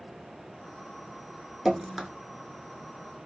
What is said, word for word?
(no speech)